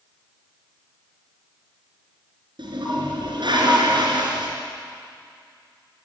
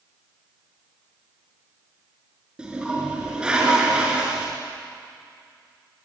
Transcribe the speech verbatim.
(no speech)